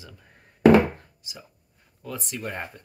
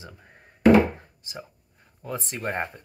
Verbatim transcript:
So let's see what happens.